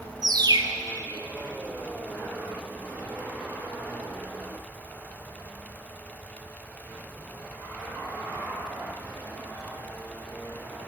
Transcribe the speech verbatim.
(no speech)